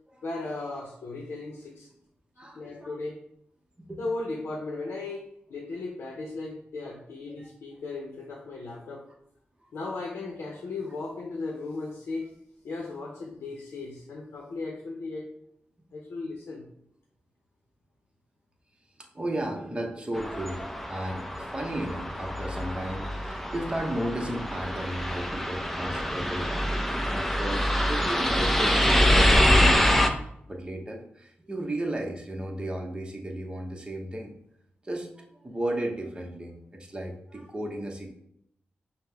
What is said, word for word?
when uh, storytelling six lab today. The whole department, when I literally practice like a T E D speaker in front of my laptop, now I can casually walk into the room and say, yes, what's it they says, and properly actually actually listen. Oh yeah, that's so true. And funny enough, after some time, you start noticing pattern in how people translate it. At first, you feel like but later you realize, you know, they all basically want the same thing, just worded differently. It's like decoding a secret.